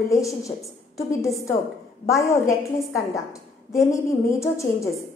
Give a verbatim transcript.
relationships to be disturbed by your reckless conduct. There may be major changes